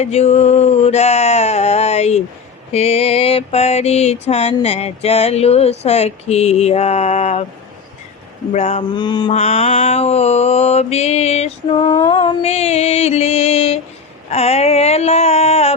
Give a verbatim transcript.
जुराई हे परिछन चलु सखिया। ब्रह्मा ओ विष्णु मिली अयला